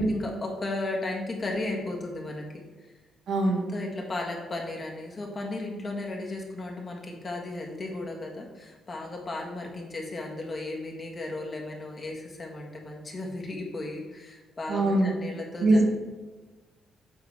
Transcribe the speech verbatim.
ఇంకా ఒక టైంకి కర్రీ అయిపోతుంది మనకి. అవును. సో, ఇట్లా పాలక్ పన్నీర్ అని. సో, పన్నీర్ ఇంట్లోనే రెడీ చేసుకున్నామంటే మనకి ఇంకా అది హెల్తీ గూడా కదా! బాగా పాలు మరిగించేసి అందులో ఏ వినిగరో, లెమనో ఏసేసామంటే మంచిగా విరిగిపోయి బాగా అవును. చన్నీళ్ళతో జ నిజం.